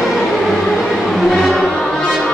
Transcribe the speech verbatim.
(no speech)